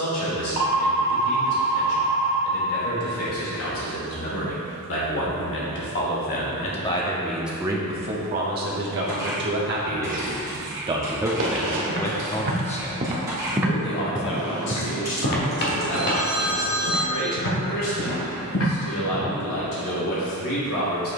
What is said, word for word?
Such a listener may believe his potential and endeavor to fix his counsels in his memory, like one who meant to follow them, and by their means bring the full promise of his government to a happy issue. Don Quixote then went on to say, "The author once which songs without great Christian. Still I would like to know what three proverbs